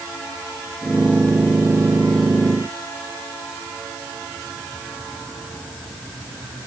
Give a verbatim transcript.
(no speech)